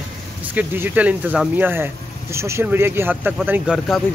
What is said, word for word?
इसके डिजिटल इंतज़ामिया है जो सोशल मीडिया की हद तक पता नहीं घर का भी